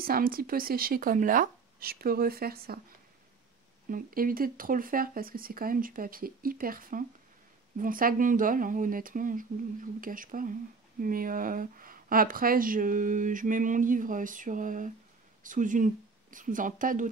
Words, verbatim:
c'est un petit peu séché comme là, je peux refaire ça. Donc évitez de trop le faire parce que c'est quand même du papier hyper fin. Bon, ça gondole, hein, honnêtement, je vous, je vous le cache pas. Hein. Mais euh, après, je, je mets mon livre sur, euh, sous, une, sous un tas d'autres